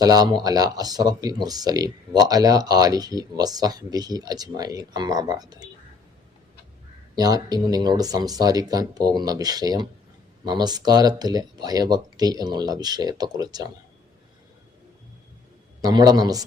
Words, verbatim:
വസ്സലാമു അലാ അഷ്റഫിൽ മുർസലീൻ വ അലാ ആലിഹി വസ്വഹ്ബിഹി അജ്മഈൻ അമ്മാ ബഅദ്. ഞാൻ ഇന്ന് നിങ്ങളോട് സംസാരിക്കാൻ പോകുന്ന വിഷയം നമസ്കാരത്തിലെ ഭയഭക്തി എന്നുള്ള വിഷയത്തെക്കുറിച്ചാണ്. നമ്മുടെ നമസ്